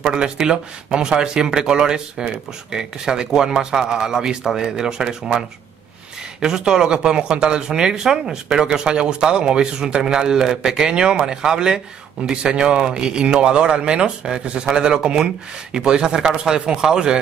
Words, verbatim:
por el estilo, vamos a ver siempre colores eh, pues que, que se adecúan más a, a la vista de, de los seres humanos. Eso es todo lo que os podemos contar del Sony Ericsson. Espero que os haya gustado. Como veis, es un terminal pequeño, manejable, un diseño innovador al menos, eh, que se sale de lo común, y podéis acercaros a The Phone House. Eh,